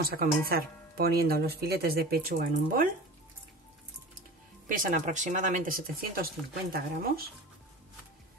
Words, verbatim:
Vamos a comenzar poniendo los filetes de pechuga en un bol. Pesan aproximadamente setecientos cincuenta gramos.